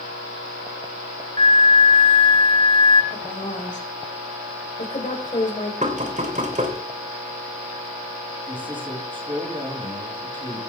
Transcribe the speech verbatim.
It could not close my... Your sister, scroll down now.